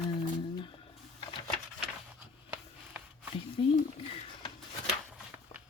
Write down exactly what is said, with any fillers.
And I think